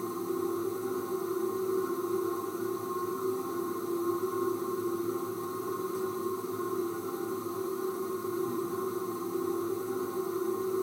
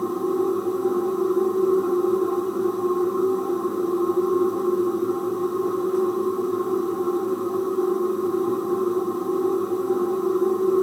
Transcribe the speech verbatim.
(no speech)